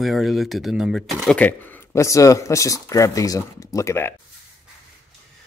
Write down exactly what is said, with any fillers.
We already looked at the number two. Okay, let's uh let's just grab these and look at that.